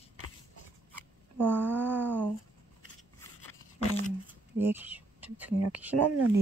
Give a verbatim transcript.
와우. 네, 리액션, 전혀 이렇게 힘없는